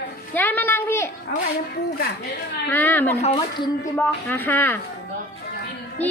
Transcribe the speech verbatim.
ยายมานั่งพี่เอาไว้จะปูกะมามันเขามากินพี่บอกอ่ะค่ะ